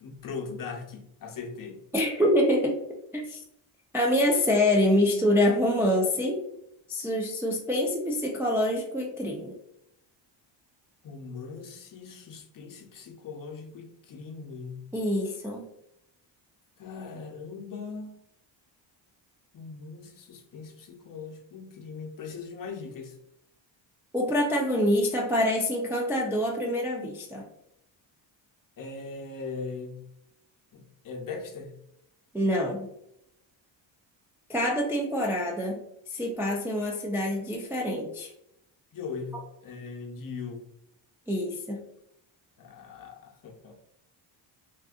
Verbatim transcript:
Pronto, Dark. Acertei. A minha série mistura romance, su- suspense psicológico e crime. Romance, suspense psicológico e crime. Isso. Caramba! Romance, suspense psicológico e crime. Preciso de mais dicas. O protagonista parece encantador à primeira vista. É. É Dexter? Não. Cada temporada se passa em uma cidade diferente. Joey. É. Jill. Isso. Ah.